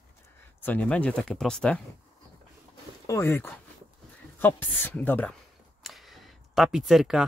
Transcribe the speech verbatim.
co nie będzie takie proste. Ojejku. Hops, dobra. Tapicerka